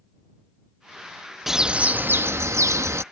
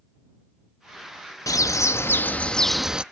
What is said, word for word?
(no speech)